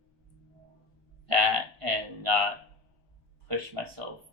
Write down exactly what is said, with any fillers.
that and not push myself